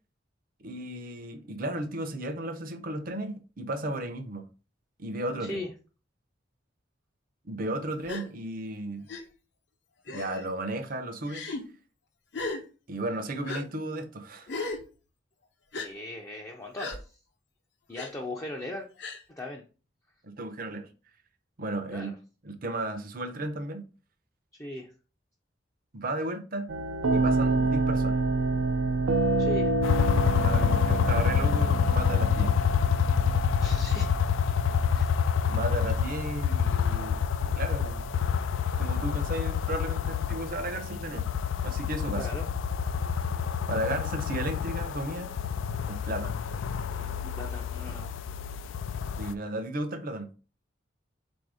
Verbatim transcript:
Y, y claro, el tipo se queda con la obsesión con los trenes y pasa por ahí mismo. Y ve otro tren. Sí, Ve otro tren y ya lo maneja, lo sube. Y bueno, no sé qué opinas tú de esto. y es un montón. Y alto agujero legal, está bien. Alto agujero leer. Bueno, Claro. el, el tema se sube al tren también. Sí, Va de vuelta y pasan diez personas. sí, Estaba, el cuestión estaba re loco, mata a las diez. sí. Mata a las diez y, y claro, como tú pensáis, probablemente el tipo se va a la cárcel de nuevo. Así que eso pasa. Claro. A la cárcel, silla eléctrica, comida, el plátano. Un plátano. ¿Y a a ti te gusta el plátano?